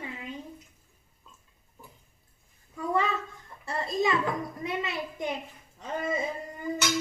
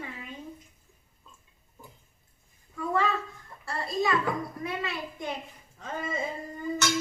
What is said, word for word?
ไหมเพราะว่าเอออีหลับแม่ใหม่เจ็บเออ